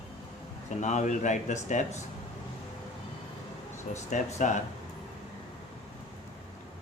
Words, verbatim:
So now we'll write the steps. So steps are